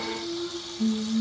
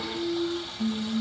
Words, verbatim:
(no speech)